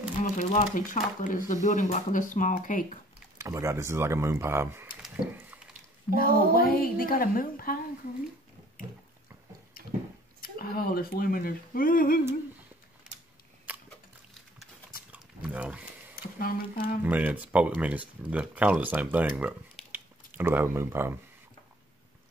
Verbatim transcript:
I'm gonna say latte chocolate is the building block of this small cake. Oh my god, this is like a moon pie. No oh, way, yeah. They got a moon pie. Oh, this lemon is. No. It's not a moon pie. I mean, it's probably. I mean, it's the, kind of the same thing, but I don't have a moon pie.